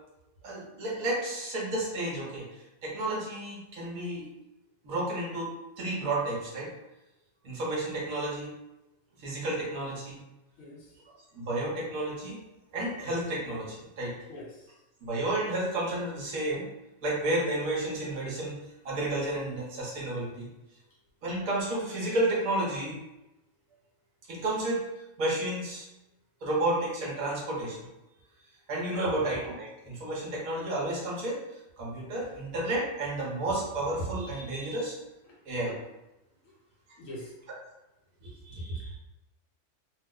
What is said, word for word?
uh, let, let's set the stage. Okay, technology can be broken into three broad types, right? Information technology, physical technology, biotechnology, and health technology type. Bio and health comes under the same, like where the innovations in medicine, agriculture, and sustainability. When it comes to physical technology, it comes with machines, robotics, and transportation. And you know about I T, right? Information technology always comes with computer, internet, and the most powerful and dangerous A I. Yes.